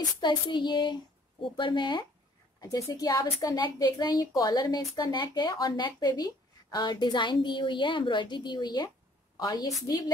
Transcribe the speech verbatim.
इस तरह से ये ऊपर में है, जैसे कि आप इसका नेक देख रहे हैं, ये कॉलर में इसका नेक है और नेक पे भी डिजाइन दी हुई है, एम्ब्रॉयडरी दी हुई है। और ये स्लीव